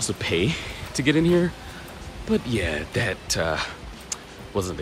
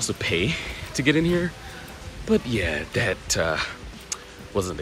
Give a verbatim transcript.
to pay to get in here, but yeah, that uh, wasn't the